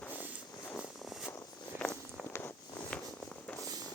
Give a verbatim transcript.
(no speech)